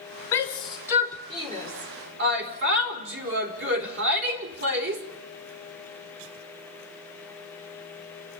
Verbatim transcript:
Mister Penis, I found you a good hiding place.